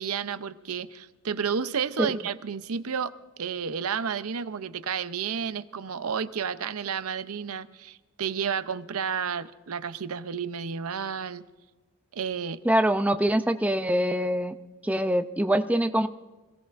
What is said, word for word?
villana porque te produce eso de que al principio eh, el hada madrina como que te cae bien, es como, ¡ay, qué bacán el hada madrina! Te lleva a comprar la cajita feliz medieval. eh, Claro, uno piensa que, que igual tiene como